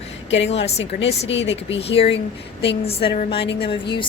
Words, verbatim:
getting a lot of synchronicity. They could be hearing things that are reminding them of you.